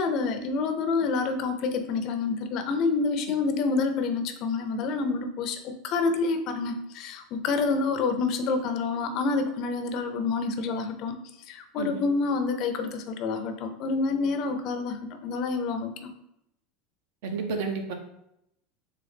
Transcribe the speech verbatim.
அத இவ்வளோ தூரம் எல்லாரும் காம்ப்ளிகேட் பண்ணிக்கிறாங்கன்னு தெரியல. ஆனா இந்த விஷயம் வந்துட்டு முதல் படின்னு வச்சுக்கோங்களேன். முதல்ல நம்மளோட பொசிஷன் உட்காரத்துலயே பாருங்க. உட்கார்றது வந்து ஒரு 1 நிமிஷத்துல உட்காந்துருவாங்க. ஆனா அதுக்கு முன்னாடி வந்துட்டு ஒரு குட் மார்னிங் சொல்றதாகட்டும், ஒரு ம். பொம்மை வந்து கை கொடுத்து சொல்றதாகட்டும், ஒரு மணி நேரம் உட்கார்றதாகட்டும், இதெல்லாம் எவ்வளோ முக்கியம். கண்டிப்பா, கண்டிப்பா.